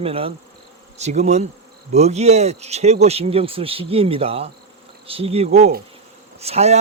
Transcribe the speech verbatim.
그러면은 지금은 먹이에 최고 신경 쓸 시기입니다. 시기고 사양